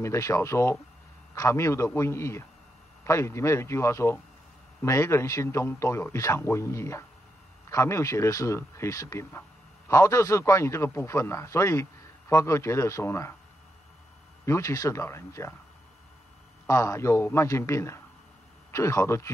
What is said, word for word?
你的小说《卡缪的瘟疫》，它有里面有一句话说，每一个人心中都有一场瘟疫啊。卡缪写的是黑死病嘛。好，这是关于这个部分啦、啊。所以发哥觉得说呢，尤其是老人家啊，有慢性病的，最好的